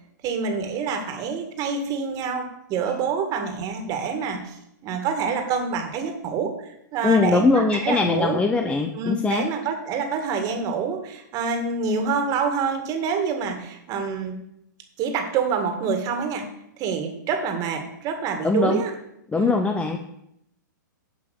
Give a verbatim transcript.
thì mình nghĩ là phải thay phiên nhau giữa bố và mẹ để mà à, có thể là cân bằng cái giấc ngủ, ờ, Ừm, để đúng mà luôn nha, cái này mình đồng ngủ ý với bạn, chính ừm, để xác. mà có thể là có thời gian ngủ ờ, nhiều hơn, lâu hơn. Chứ nếu như mà ừm, chỉ tập trung vào một người không á nha, thì rất là mệt, rất là bị Đúng, đuối đúng, á. đúng Ừm. luôn đó bạn.